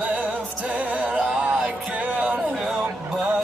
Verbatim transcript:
Lifted, I can't help but